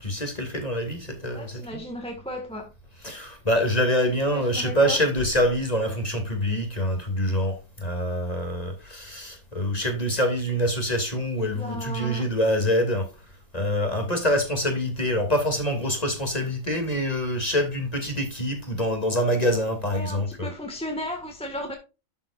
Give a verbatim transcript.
Tu sais ce qu'elle fait dans la vie, cette, ouais, cette t'imaginerais quoi, toi? Bah, je la verrais bien, euh, je sais pas, chef de service dans la fonction publique, un truc du genre. Euh, euh, chef de service d'une association où elle veut tout diriger de A à Z. Euh, un poste à responsabilité, alors pas forcément grosse responsabilité, mais euh, chef d'une petite équipe ou dans, dans un magasin, par Ouais, un petit exemple. peu fonctionnaire ou ce genre de